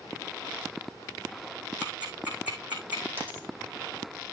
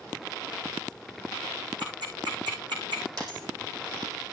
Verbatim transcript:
(no speech)